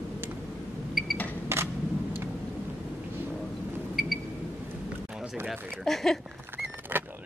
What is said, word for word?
I'll take that picture.